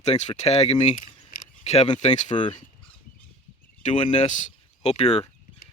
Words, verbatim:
thanks for tagging me. Kevin, thanks for doing this. Hope you're